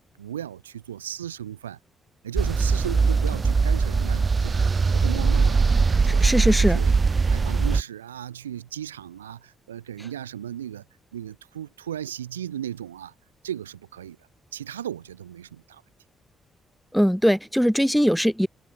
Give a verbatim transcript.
不要去做私生饭，也就是私生饭不要去干涉他的。是是是。办公室啊，去机场啊，呃，给人家什么那个那个突突然袭击的那种啊，这个是不可以的。其他的我觉得没什么大问题。嗯，对，就是追星有时也